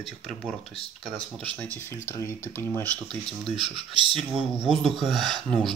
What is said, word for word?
этих приборов, то есть когда смотришь на эти фильтры и ты понимаешь, что ты этим дышишь. Силу воздуха нужно.